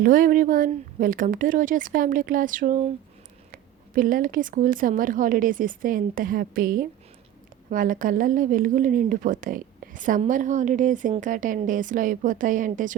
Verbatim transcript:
Hello everyone, welcome to roses family class room. పిల్లలకి school summer holidays ఇస్తే ఎంత happy, వాళ్ళ కళ్ళల్లో వెలుగులు నిండిపోతాయి. సమ్మర్ హాలిడేస్ ఇంకా టెన్ డేస్లో అయిపోతాయి అంటే